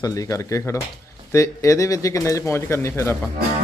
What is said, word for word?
ਤਸੱਲੀ ਕਰਕੇ ਖੜੋ। ਤੇ ਇਹਦੇ ਵਿੱਚ ਕਿੰਨੇ 'ਚ ਪਹੁੰਚ ਕਰਨੀ ਫਿਰ ਆਪਾਂ?